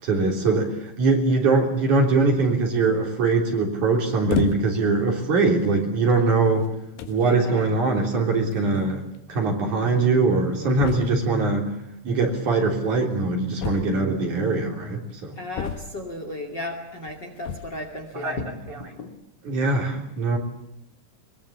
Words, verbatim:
to this, so that you you don't you don't do anything because you're afraid to approach somebody because you're afraid, like you don't know what is going on, if somebody's gonna come up behind you, or sometimes you just want to, you get fight or flight mode, you just want to get out of the area, right? So absolutely, yeah, and I think that's what I've been feeling. Yeah, no.